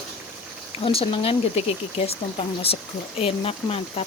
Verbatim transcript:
On senengan gitu iki guys tumpang sego, enak mantap.